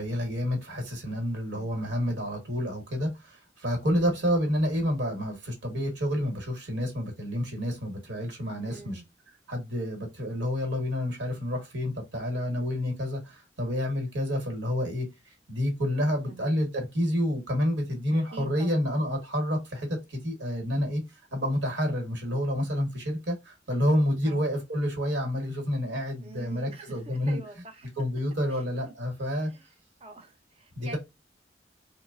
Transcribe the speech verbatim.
قليلة جامد، فحاسس إن أنا اللي هو مهمِّد على طول أو كده، فكل ده بسبب إن أنا إيه، ما ب ما فيش طبيعة شغلي، ما باشوفش ناس، ما باكلّمش ناس، ما باتفاعلش مع ناس، إمم. مش حد بت اللي هو يالّا بينا مش عارف نروح فين، طب تعالَ ناولني كذا، طب اعمل كذا، فاللي هو إيه، دي كلّها إمم. بتقلِّل تركيزي وكمان بتدّيني أكيد الحرية طبعًا. إن أنا أتحرّك في حِتت كتي آآ إن أنا إيه، أبقى متحرِّر، مش اللي هو لو مثلًا في شركة، فاللي هو المدير آه. واقف كل شوية عمّال يشوفني أنا قاعد إمم. مركِّز قدّام ال أيوه صح. الكمبيوتر والّا لأ، ف آه. دي ك يعني